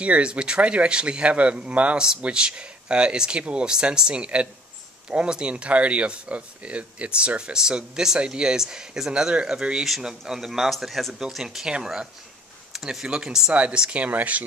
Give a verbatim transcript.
here is we try to actually have a mouse which uh, is capable of sensing at almost the entirety of, of it, its surface. So this idea is, is another a variation of, on the mouse that has a built-in camera. And if you look inside, this camera actually